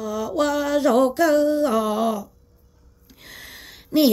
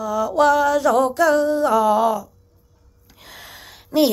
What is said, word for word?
我肉狗。